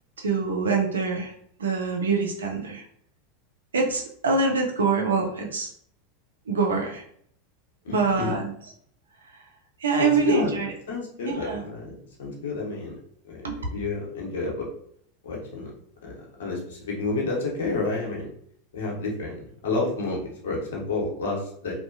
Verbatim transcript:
to enter the beauty standard. It's a little bit gore. Well, it's gore, but Mhm. yeah, I Sounds really good. enjoyed it. Sounds good. Uh, Yeah. uh, sounds good. I mean, uh, if you enjoy about watching uh, on a specific movie, that's okay, right? I mean, we have different, a lot of movies. For example, last that